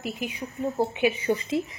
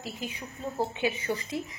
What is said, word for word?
তিথি শুক্লপক্ষের ষষ্ঠী